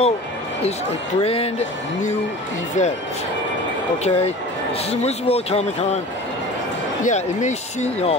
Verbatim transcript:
Is a brand new event, okay? This is Wizard World Comic Con. Yeah, it may seem, you know,